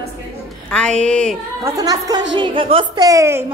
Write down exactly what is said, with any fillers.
Aê! Mostra nas canjicas, gostei!